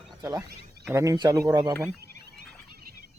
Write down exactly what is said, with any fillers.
चला रनिंग चालू करू आता आपण.